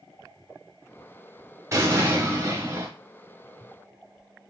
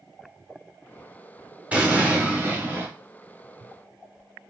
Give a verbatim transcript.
(no speech)